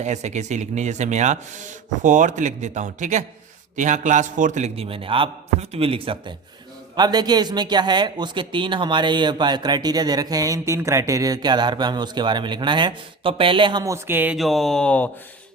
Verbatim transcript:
ऐसे कैसे लिखनी, जैसे मैं यहाँ फोर्थ लिख देता हूँ, ठीक है, तो यहाँ क्लास फोर्थ लिख दी मैंने, आप फिफ्थ भी लिख सकते हैं। अब देखिए इसमें क्या है, उसके तीन हमारे क्राइटेरिया दे रखे हैं, इन तीन क्राइटेरिया के आधार पर हमें उसके बारे में लिखना है। तो पहले हम उसके जो